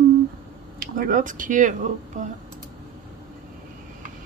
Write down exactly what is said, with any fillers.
Like, that's cute, but